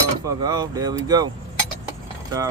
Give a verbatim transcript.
Motherfucker off. There we go.